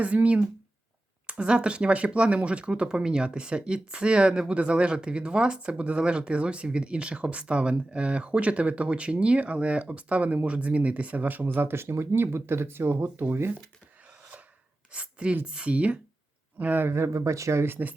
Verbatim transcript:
змін. Завтрашні ваші плани можуть круто помінятися. І це не буде залежати від вас, це буде залежати зовсім від інших обставин. Хочете ви того чи ні, але обставини можуть змінитися в вашому завтрашньому дні. Будьте до цього готові. Стрільці. Вибачаюсь, не